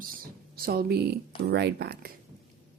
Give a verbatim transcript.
So I'll be right back.